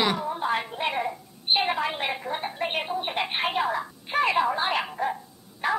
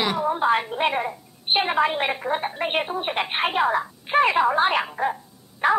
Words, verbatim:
我们把里面的现在把里面的隔的那些东西给拆掉了，至少拉两个。